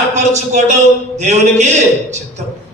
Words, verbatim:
పరుచుకోవడం దేవునికి చిత్తం.